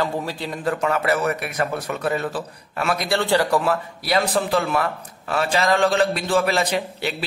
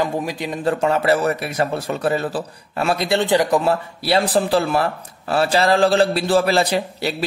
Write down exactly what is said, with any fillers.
ભૂમિતિની અંદર પણ આપણે આવો એક એક્ઝામ્પલ સોલ્વ કરેલો હતો. આમાં કીધેલું છે રકમમાં યામ સમતલમાં ચાર અલગ અલગ બિંદુ આપેલા છે. એક